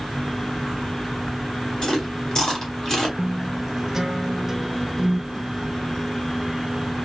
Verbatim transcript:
(no speech)